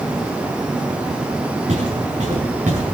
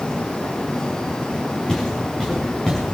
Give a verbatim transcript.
(no speech)